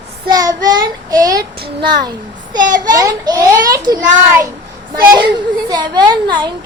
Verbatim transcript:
Seven, eight, nine. Seven, eight, nine. Seven, nine.